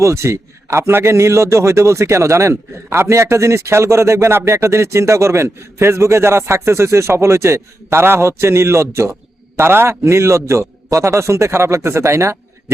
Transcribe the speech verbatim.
বলছি, আপনাকে নির্লজ্জ হইতে বলছি কেন জানেন? আপনি একটা জিনিস খেয়াল করে দেখবেন, আপনি একটা জিনিস চিন্তা করবেন, ফেসবুকে যারা সাকসেস হয়েছে, সফল হয়েছে, তারা হচ্ছে নির্লজ্জ, তারা নির্লজ্জ। কথাটা শুনতে খারাপ লাগতেছে তাই না?